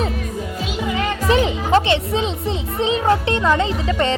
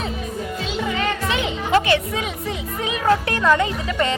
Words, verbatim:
സിൽ ഓക്കെ സിൽ സിൽ സിൽ റൊട്ടി എന്നാണ് ഇതിന്റെ പേര്.